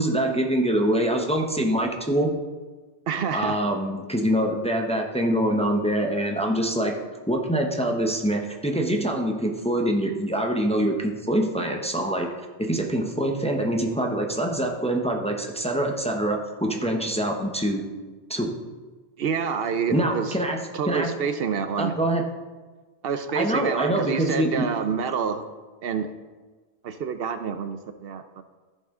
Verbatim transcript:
without giving it away, I was going to say Mike Tool, um, because you know they have that thing going on there, and I'm just like, what can I tell this man? Because you're telling me Pink Floyd, and you're, you already know you're a Pink Floyd fan, so I'm like, if he's a Pink Floyd fan, that means he probably likes Led Zeppelin, probably likes et cetera, et cetera, which branches out into two. Yeah, I now, was can I, totally can I, spacing that one. Uh, go ahead. I was spacing I know, that one I know, because he said he, uh, metal, and I should have gotten it when you said that, but.